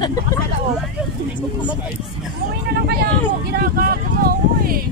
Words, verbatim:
Sa loob. Umuwi na lang kaya ako. Ginagago mo ako eh.